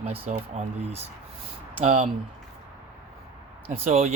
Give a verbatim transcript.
myself on these. Um, and so, yeah.